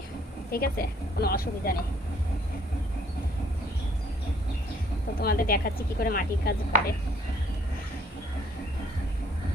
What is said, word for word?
ঠিক আছে, কোনো অসুবিধা নেই। তো তোমাদের দেখাচ্ছি কী করে মাটির কাজ করে।